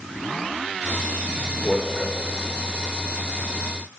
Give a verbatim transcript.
Podcast.